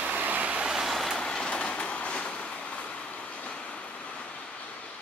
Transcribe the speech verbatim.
(no speech)